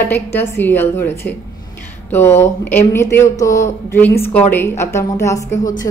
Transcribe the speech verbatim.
একটা সিরিয়াল ধরেছে। তো এমনিতেও তো ড্রিঙ্কস করে, আর তার মধ্যে আজকে হচ্ছে